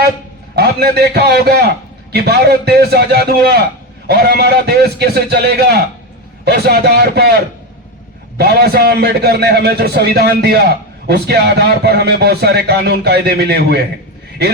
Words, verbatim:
आपने देखा होगा कि भारत देश आजाद हुआ और हमारा देश कैसे चलेगा, उस आधार पर बाबा साहब अम्बेडकर ने हमें जो संविधान दिया उसके आधार पर हमें बहुत सारे कानून कायदे मिले हुए हैं।